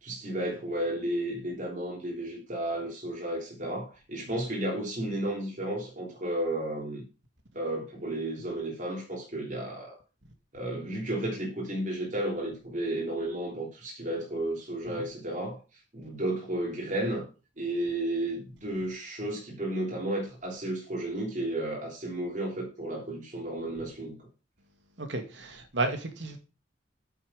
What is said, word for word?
tout ce qui va être ouais, les, les d'amandes, les végétales, soja, et cetera. Et je pense qu'il y a aussi une énorme différence entre, euh, euh, pour les hommes et les femmes. Je pense qu'il y a, euh, vu qu'en fait les protéines végétales, on va les trouver énormément dans tout ce qui va être euh, soja, et cetera, ou d'autres euh, graines, et de choses qui peuvent notamment être assez œstrogéniques et euh, assez mauvais en fait pour la production d'hormones masculines, quoi. Ok. Bah, effectivement.